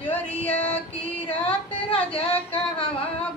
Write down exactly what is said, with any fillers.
जोरिया की रात राजा कहवा